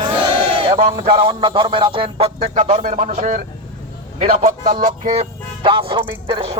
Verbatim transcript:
এবং যারা অন্য ধর্মের আছেন প্রত্যেকটা ধর্মের মানুষের নিরাপত্তার লক্ষ্যে চা শ্রমিকদের